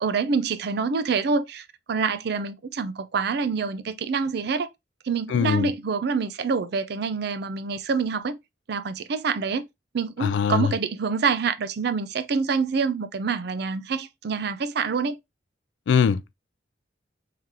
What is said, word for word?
Ừ, đấy, mình chỉ thấy nó như thế thôi. Còn lại thì là mình cũng chẳng có quá là nhiều những cái kỹ năng gì hết ấy. Thì mình cũng đang Ừm. định hướng là mình sẽ đổi về cái ngành nghề mà mình ngày xưa mình học ấy, là quản trị khách sạn đấy ấy. Mình cũng có một cái À. định hướng dài hạn đó chính là mình sẽ kinh doanh riêng một cái mảng là nhà khách nhà hàng khách sạn luôn ấy. Ừm.